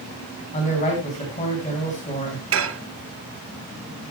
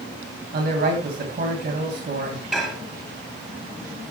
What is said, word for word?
On their right was the corner general store.